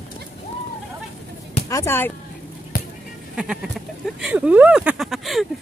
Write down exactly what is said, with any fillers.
Outside. Ooh.